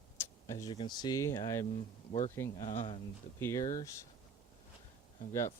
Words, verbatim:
As you can see, I'm working on the piers. I've got